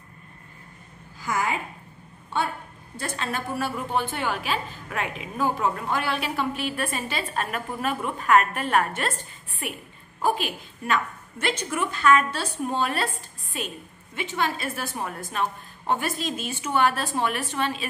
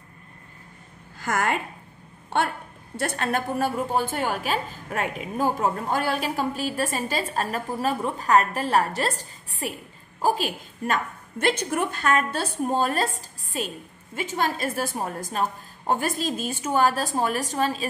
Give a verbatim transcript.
had, or just Annapurna group also you all can write it, no problem. Or you all can complete the sentence, Annapurna group had the largest sale. Okay, now which group had the smallest sale? Which one is the smallest? Now obviously these two are the smallest one. Is